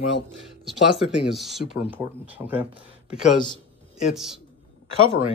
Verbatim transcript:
Well, this plastic thing is super important, okay? Because it's covering